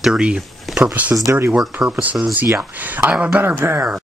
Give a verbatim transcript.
dirty purposes, dirty work purposes, yeah. I have a better pair!